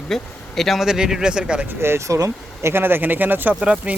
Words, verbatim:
এটা আমাদের রেডি ড্রেসের কালেকশন শোরুম। এখানে দেখেন, এখানে হচ্ছে আপনারা